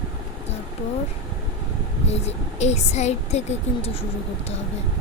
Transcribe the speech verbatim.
তারপর এই যে এই সাইড থেকে কিন্তু শুরু করতে হবে।